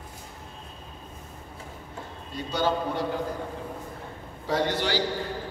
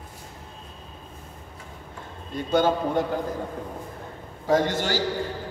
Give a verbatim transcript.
एक बार आप पूरा कर देना। फिर पहली जोई